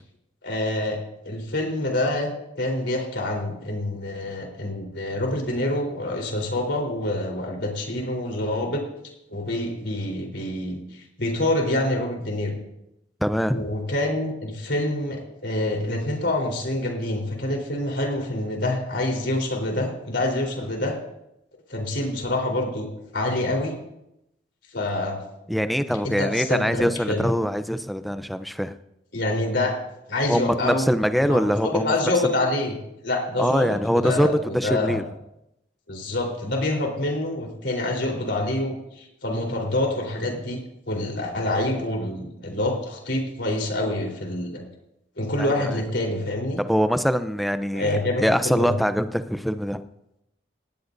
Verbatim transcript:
آه الفيلم ده كان بيحكي عن إن إن روبرت دينيرو رئيس عصابة و- والباتشينو ضابط وبي بي بي بيطارد يعني روبرت دينيرو. تمام. وكان الفيلم آه الاتنين طبعا ممثلين جامدين، فكان الفيلم حلو في إن ده عايز يوصل لده وده عايز يوصل لده. تمثيل بصراحة برضو عالي قوي. فأنت يعني ايه؟ طب يعني ايه كان عايز تستمتع يوصل لده بالفيلم. وعايز يوصل لده؟ انا مش مش فاهم. يعني ده عايز هما في نفس يوقعه المجال ولا هو ضابط هما في عايز نفس يقبض ال... عليه، لا ده اه يعني ضابط هو ده ظابط وده وده شرير. وده بالظبط، ده بيهرب منه والتاني عايز يقبض عليه. فالمطاردات والحاجات دي والألاعيب واللي هو التخطيط كويس قوي في ال... من كل واحد ايوه ايوه. للتاني، طب فاهمني؟ هو مثلا يعني آه، بيعمل ايه احسن لقطة الفيلم. عجبتك في الفيلم ده؟